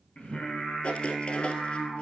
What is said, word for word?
(no speech)